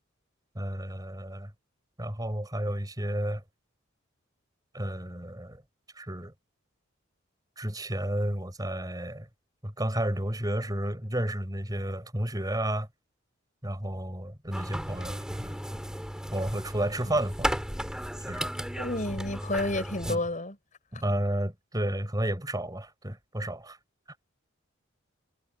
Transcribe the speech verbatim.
呃，然后还有一些呃，就是之前我在我刚开始留学时认识的那些同学啊，然后的那些朋友，偶尔会出来吃饭的朋友。对。你你朋友也挺多的。呃，对，可能也不少吧，对，不少。